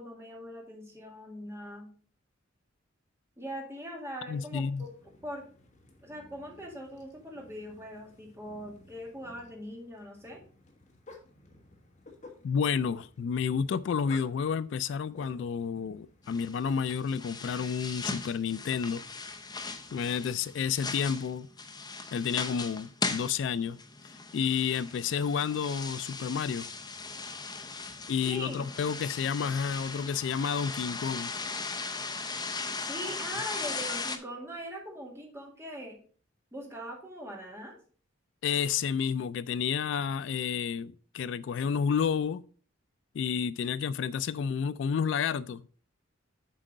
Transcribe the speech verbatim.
no me llama la atención, nada. Y a ti, o sea, como Sí. po- por, o sea, ¿cómo empezó tu gusto por los videojuegos? Tipo, ¿qué jugabas de niño? No sé. Bueno, mis gustos por los videojuegos empezaron cuando a mi hermano mayor le compraron un Super Nintendo. Imagínate ese ese tiempo, él tenía como doce años y empecé jugando Super Mario y otro Sí, juego que se llama, ajá, otro que se llama Donkey Kong. sí, ay, el de Donkey Kong, no, era como un King Kong que buscaba como bananas. Ese mismo que tenía eh, que recoger unos globos y tenía que enfrentarse como uno- con unos lagartos.